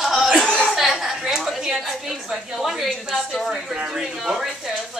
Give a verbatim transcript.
Grandpa can't speak, but he'll read you the story. Can I read the book?